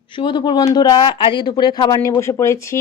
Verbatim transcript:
শুভ দুপুর বন্ধুরা, আজকে দুপুরে খাবার নিয়ে বসে পড়েছি।